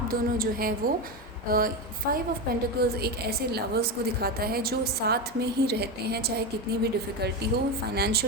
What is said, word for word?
दोनों जो है वो फाइव ऑफ पेंटिकल्स एक ऐसे लवर्स को दिखाता है जो साथ में ही रहते हैं चाहे कितनी भी डिफ़िकल्टी हो, फाइनेंशियल